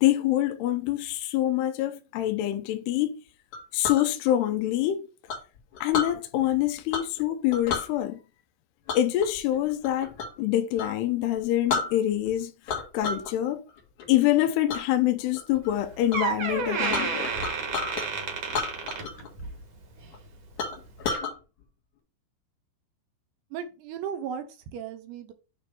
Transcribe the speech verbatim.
they hold on to so much of identity so strongly, and that's honestly so beautiful. It just shows that decline doesn't erase culture, even if it damages the wo- environment around it. But you know what scares me?